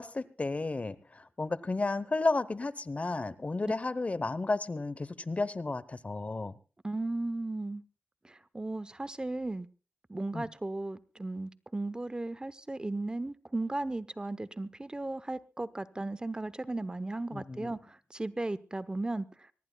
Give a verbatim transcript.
었을 때 뭔가 그냥 흘러가긴 하지만 오늘의 하루의 마음가짐은 계속 준비하시는 것 같아서. 음. 어 사실 뭔가 음. 저 좀 공부를 할 수 있는 공간이 저한테 좀 필요할 것 같다는 생각을 최근에 많이 한 것 같아요. 음. 집에 있다 보면